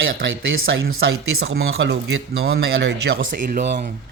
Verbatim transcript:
ay arthritis, sinusitis ako mga kalugit noon, may allergy ako sa ilong.